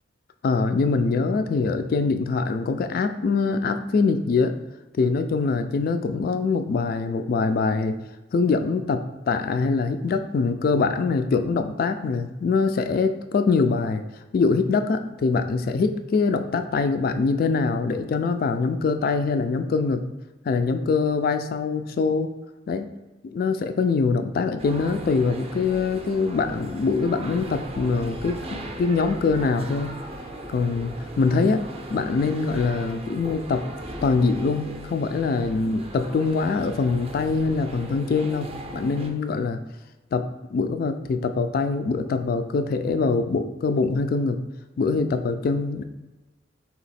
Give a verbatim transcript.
Ờ, như mình nhớ thì ở trên điện thoại có cái app app Phoenix gì á, thì nói chung là trên đó cũng có một bài một vài bài hướng dẫn tập tạ hay là hít đất cơ bản này, chuẩn động tác này, nó sẽ có nhiều bài. Ví dụ hít đất á, thì bạn sẽ hít cái động tác tay của bạn như thế nào để cho nó vào nhóm cơ tay hay là nhóm cơ ngực hay là nhóm cơ vai sau xô đấy. Nó sẽ có nhiều động tác ở trên đó, tùy vào cái cái bạn buổi các bạn muốn tập cái cái nhóm cơ nào thôi. Còn mình thấy á, bạn nên gọi là kiểu như tập toàn diện luôn, không phải là tập trung quá ở phần tay hay là phần thân trên đâu. Bạn nên gọi là tập bữa vào thì tập vào tay, bữa tập vào cơ thể, vào bộ cơ bụng hay cơ ngực, bữa thì tập vào chân.